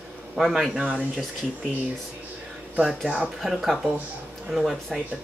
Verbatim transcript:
or I might not and just keep these. But uh, I'll put a couple on the website, but